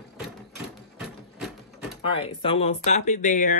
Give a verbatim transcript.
All right, so I'm gonna stop it there.